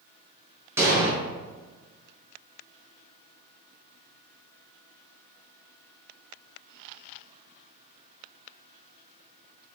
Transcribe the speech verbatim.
(no speech)